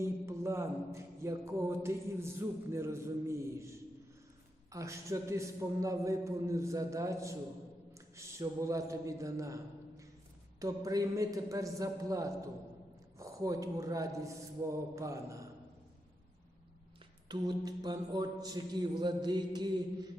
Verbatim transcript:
план, якого ти і в зуб не розумієш, а що ти сповна виповнив задачу, що була тобі дана, то прийми тепер заплату, входь у радість свого Пана. Тут, пан отчики і владики,